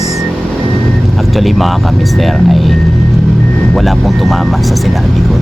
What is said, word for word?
Actually mga ka-mister ay wala pong tumama sa sinabi ko